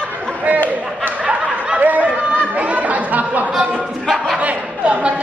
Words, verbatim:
Eh, eh, ini kacau.